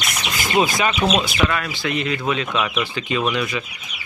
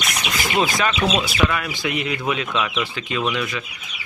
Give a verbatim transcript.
по-всякому стараємося їх відволікати. Ось такі вони вже